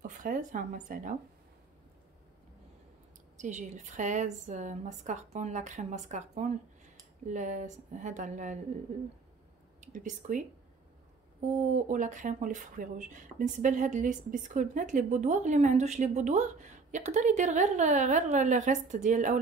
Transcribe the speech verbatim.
aux fraises ها مثلا تيجي الفريز ماسكاربون لا كريم ماسكاربون هذا البسكوي و لا كريم و لي فروي روج. بالنسبه لهاد لي بسكوي البنات لي بودوار اللي ما عندوش لي بودوار يقدر يدير غير غير لي ريست ديال او